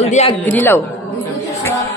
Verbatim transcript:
dia grilau